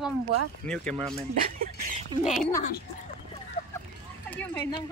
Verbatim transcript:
Không quá. New cameraman. Mẹ nằm. Anh kêu mẹ nằm.